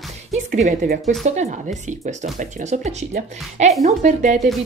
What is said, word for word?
Iscrivetevi a questo canale, sì, questo è un pettine sopracciglia, e non perdetevi